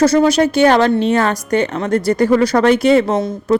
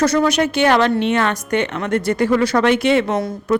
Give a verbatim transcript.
শ্বশুরমশাইকে আবার নিয়ে আসতে আমাদের যেতে হলো সবাইকে, এবং